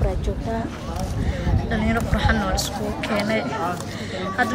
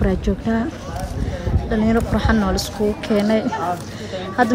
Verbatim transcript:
joogtaa dhalinyaro qurxan oo la isku keenay.